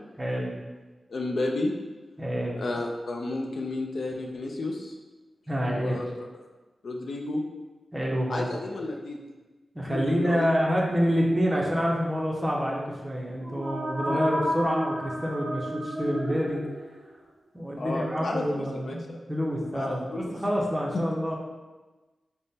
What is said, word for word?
حلو. امبابي. حلو. آه ممكن مين تاني؟ فينيسيوس. حلو. رودريجو. حلو. عايز قديم ولا جديد؟ خلينا هات من الاثنين عشان اعرف الموضوع صعب عليكم شويه، انتوا بتغيروا بسرعه وكريستيانو بتمشوه تشتري امبابي والدنيا معاكم فلوس. بس خلاص بقى ان شاء الله